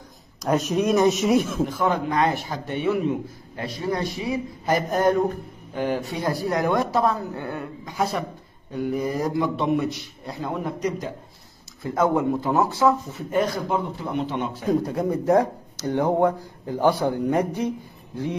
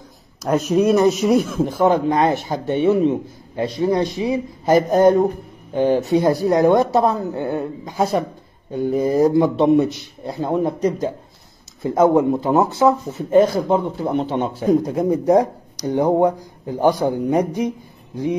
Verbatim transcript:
عشرين عشرين اللي خرج معاش حتى يونيو عشرين عشرين هيبقى له في هذه العلاوات طبعا حسب اللي ما اتضمتش. احنا قلنا بتبدا في الاول متناقصه وفي الاخر برضو بتبقى متناقصه. المتجمد ده اللي هو الاثر المادي